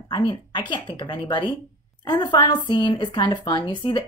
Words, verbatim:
I mean, I can't think of anybody. And the final scene is kind of fun. You see the